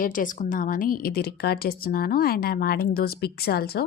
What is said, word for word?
Share చేసుకుందామని ఇది record చేస్తున్నాను. And I'm adding those pics also.